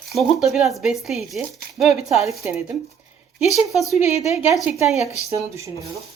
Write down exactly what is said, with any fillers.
Nohut da biraz besleyici. Böyle bir tarif denedim. Yeşil fasulyeye de gerçekten yakıştığını düşünüyorum.